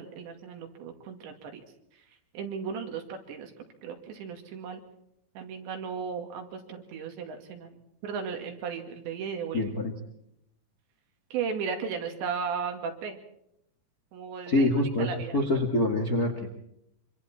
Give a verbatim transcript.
el Arsenal no pudo contra el París en ninguno de los dos partidos, porque creo que si no estoy mal, también ganó ambos partidos el Arsenal, perdón, el, el París, el de ida y de Y el vuelta. París. Que mira que ya no estaba Mbappé, como desde Sí, justo, nunca en la eso- vida. justo eso te iba a mencionar, que